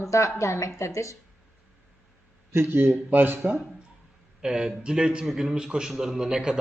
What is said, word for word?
da gelmektedir. Peki başka? Ee, dil eğitimi günümüz koşullarında ne kadar